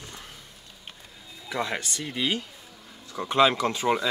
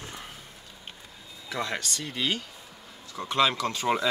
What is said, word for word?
Car has C D, it's got climate control